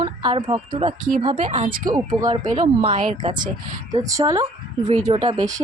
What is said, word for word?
আর ভক্তরা কিভাবে আজকে উপকার পেল মায়ের কাছে। তো চলো ভিডিওটা বেশি